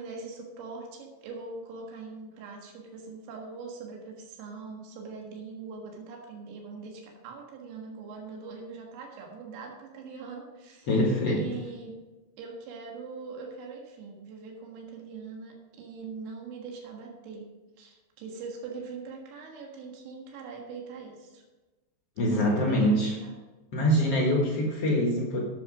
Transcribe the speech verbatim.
esse suporte, eu vou colocar em prática o que você me falou sobre a profissão, sobre a língua, eu vou tentar aprender, vou me dedicar ao italiano agora, meu Duolingo já tá aqui, ó, mudado para italiano, Perfeito. e eu quero, eu quero, enfim, viver como uma italiana e não me deixar bater, porque se eu escolher vir pra cá, né, eu tenho que encarar e peitar isso. Muito obrigada, Exatamente. tá? Imagina, eu que fico feliz em poder